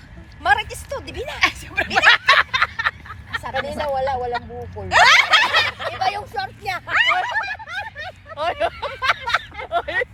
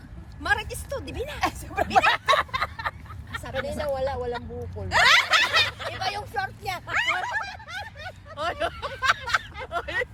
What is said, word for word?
Marites to, di bina. Bina. Sabi na wala, walang bukol. Iba yung short niya.